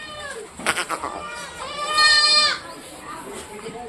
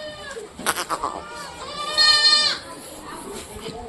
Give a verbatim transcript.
(no speech)